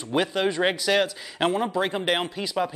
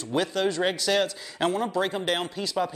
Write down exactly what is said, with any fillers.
with those reg sets, and I want to break them down piece by piece